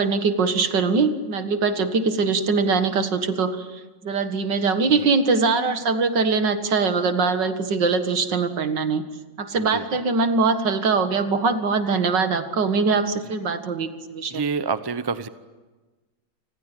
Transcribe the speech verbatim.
करने की कोशिश करूँगी। मैं अगली बार जब भी किसी रिश्ते में जाने का सोचूँ तो ज़रा धीमे जाऊँगी क्योंकि इंतज़ार और सब्र कर लेना अच्छा है मगर बार-बार किसी गलत रिश्ते में पड़ना नहीं। आपसे बात जी। करके मन बहुत हल्का हो गया। बहुत-बहुत धन्यवाद आपका। उम्मीद है आपसे जी। फिर बात होगी किसी विषय जी, पे। आपने भी काफ़ी